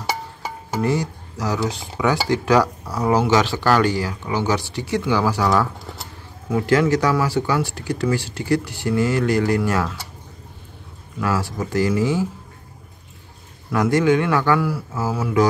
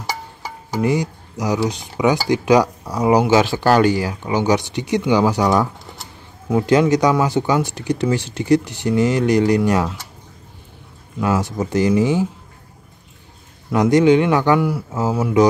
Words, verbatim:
ini harus press tidak longgar sekali ya, longgar sedikit nggak masalah. Kemudian kita masukkan sedikit demi sedikit di sini lilinnya. Nah seperti ini, nanti lilin akan e, mendorong